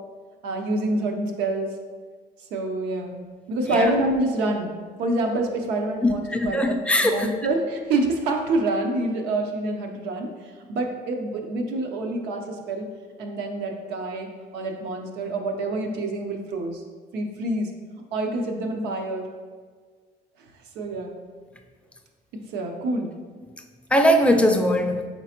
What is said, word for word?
uh, using certain spells. So yeah, because Yeah. Spider-Man can just run. For example, if Spider-Man wants to fight a monster, he just have to run. He uh, she doesn't have to run. But if which will only cast a spell, and then that guy or that monster or whatever you're chasing will froze, free freeze, or you can set them on fire. So yeah, it's uh, cool. I like Witch's World.